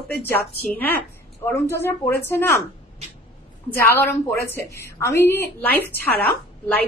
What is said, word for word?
যাচ্ছি। হ্যাঁ, গরমটা যা পড়েছে না, যা গরম পড়েছে, আমি লাইভ ছাড়া লাইভ